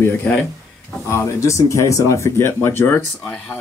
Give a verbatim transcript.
be okay. Um, and just in case that I forget my jokes, I have